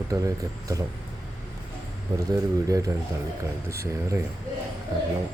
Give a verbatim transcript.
ഫോട്ടോയിലേക്ക് എത്തണം. വെറുതെ ഒരു വീഡിയോ ആയിട്ടാണ് തള്ളിക്കളഞ്ഞത്. ഷെയർ ചെയ്യാം. കാരണം